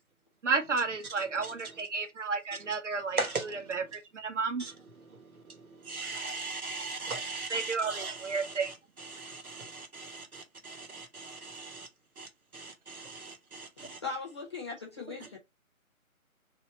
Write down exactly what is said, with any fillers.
My thought is, like, I wonder if they gave her, like, another, like, food and beverage minimum. They do all these weird things. So I was looking at the tuition.